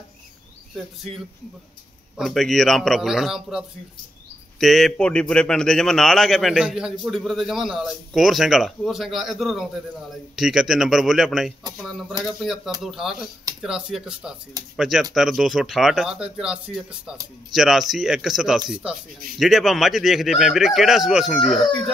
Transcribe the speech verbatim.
ਤੇ ਤਹਿਸੀਲ ਹੁਣ ਪੈ ਗਈ ਰਾਮਪੁਰਾ ਫੁੱਲਣ ਰਾਮਪੁਰਾ ਤਹਿਸੀਲ ਤੇ ਭੋਡੀਪੁਰੇ ਪਿੰਡ ਦੇ ਜਮਾ ਨਾਲ ਆ ਗਿਆ ਪਿੰਡ ਹਾਂਜੀ ਹਾਂਜੀ ਭੋਡੀਪੁਰੇ ਦੇ ਜਮਾ ਨਾਲ ਆ ਜੀ ਕੋਰ ਸਿੰਘ ਵਾਲਾ ਕੋਰ ਸਿੰਘ ਵਾਲਾ ਇਧਰੋਂ ਰੌਂਤੇ ਦੇ ਨਾਲ ਆ ਜੀ ਠੀਕ ਹੈ ਤੇ ਨੰਬਰ ਬੋਲੇ ਆਪਣਾ ਜੀ ਆਪਣਾ ਨੰਬਰ ਹੈਗਾ ਪਝੱਤਰ ਦੋ ਅਠਾਹਠ ਚੁਰਾਸੀ ਇੱਕ ਸਤਾਸੀ ਪਝੱਤਰ ਦੋ ਸੌ ਅਠਾਹਠ ਚੁਰਾਸੀ ਇੱਕ ਸਤਾਸੀ ਚੁਰਾਸੀ ਇੱਕ ਸਤਾਸੀ ਜਿਹੜੀ ਆਪਾਂ ਮੱਝ ਦੇਖਦੇ ਪਏ ਵੀਰੇ ਕਿਹੜਾ ਸੂਆ ਸੁਣਦੀ ਆ